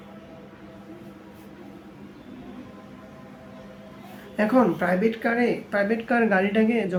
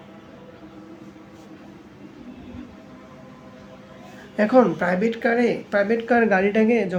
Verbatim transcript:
এখন প্রাইভেট কারে private car গাড়িটাকে